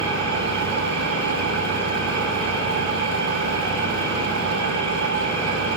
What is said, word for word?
(no speech)